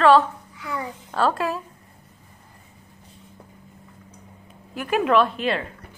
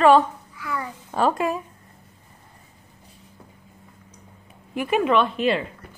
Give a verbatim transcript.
Draw. House. Okay. You can draw here.